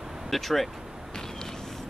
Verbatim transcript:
the trick.